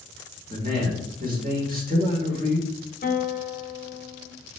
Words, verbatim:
The man, his name still out of reach.